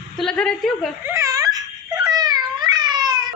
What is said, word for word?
तुला घरात ठेवू का?